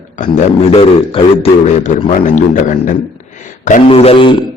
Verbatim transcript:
அந்த மிடரு கழுத்தையுடைய பெருமான் நஞ்சுண்ட கண்டன். கண்ணுதல்